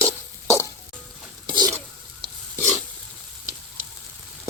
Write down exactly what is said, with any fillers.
(no speech)